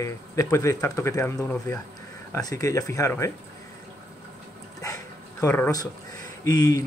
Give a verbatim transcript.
eh, después de estar toqueteando unos días. Así que ya fijaros, ¿eh? Horroroso. Y